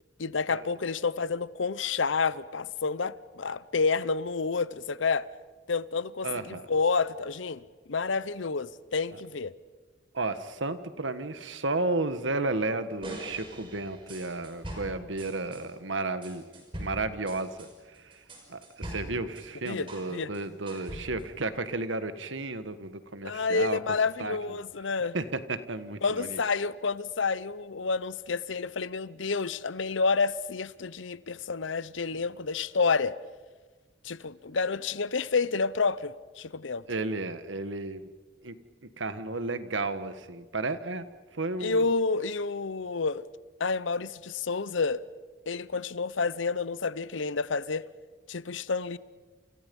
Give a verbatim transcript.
E daqui a pouco eles estão fazendo conchavo, passando a, a perna um no outro, sabe qual é? Tentando conseguir Aham. voto e tal. Gente, maravilhoso. Tem que ver. Ó, santo pra mim só o Zé Lelé do Chico Bento e a goiabeira maravi- maravilhosa. Ah, você viu o filme Vi, do, vi. do, do Chico, que é com aquele garotinho do, do Ah, ele é comercial, com sotaque? maravilhoso, né? Muito Quando bonitinho. saiu, quando saiu o anúncio que ia ser ele, eu falei, meu Deus, a melhor acerto de personagem, de elenco da história. Tipo, o garotinho é perfeito, ele é o próprio Chico Bento. Ele, é- ele en- encarnou legal, assim. Parece, é, foi E um. o, e o, ai, o Maurício de Souza, ele continuou fazendo, eu não sabia que ele ainda fazia, tipo Stan Lee.